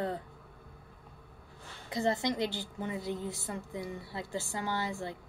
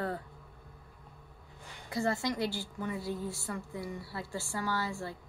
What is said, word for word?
Because uh, I think they just wanted to use something like the semis, like